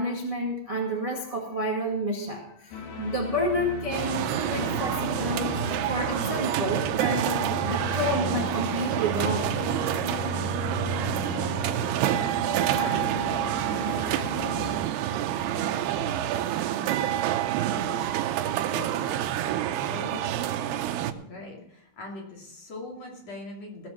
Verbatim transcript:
management and the risk of viral mishap. The Burger King food festival, for example, where controlled and computed with right? And it is so much dynamic that